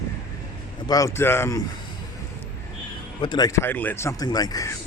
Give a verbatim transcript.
about, um, what did I title it? Something like